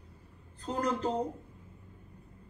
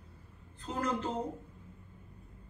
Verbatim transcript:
소는 또